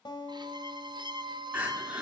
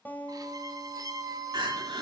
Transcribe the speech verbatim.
(no speech)